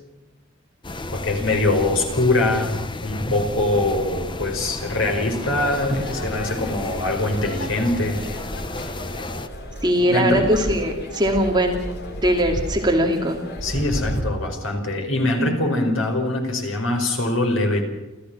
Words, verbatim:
porque es medio oscura, un poco pues realista, se me hace como algo inteligente. Sí, la verdad que sí, sí es un buen thriller psicológico. Sí, exacto, bastante. Y me han recomendado una que se llama Solo Leveling.